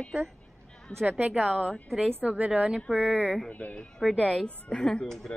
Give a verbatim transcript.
A gente vai pegar, ó, três Toblerone por, por dez. Por dez.